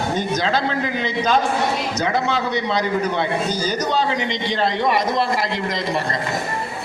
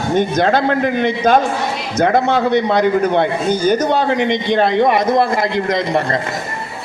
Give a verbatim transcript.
நீ ஜடம் என்று நினைத்தால் ஜடமாகவே மாறிவிடுவாய், நீ எதுவாக நினைக்கிறாயோ அதுவாக ஆகிவிடுவாங்க.